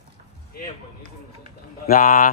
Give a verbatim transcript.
啊。